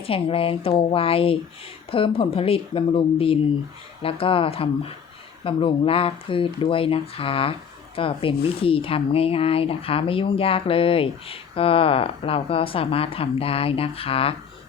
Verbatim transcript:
แข็งแรงโตไวเพิ่มผลผลิตบำรุงดินแล้วก็ทำบำรุงรากพืชด้วยนะคะก็เป็นวิธีทำง่ายๆนะคะไม่ยุ่งยากเลยก็เราก็สามารถทำได้นะคะ